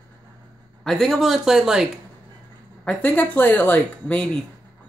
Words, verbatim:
I think I've only played, like... I think I played it, like, maybe